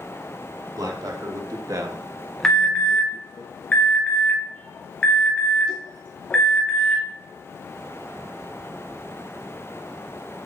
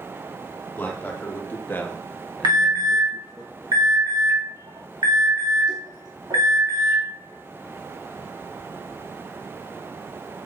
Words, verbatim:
black backer with the bell, and then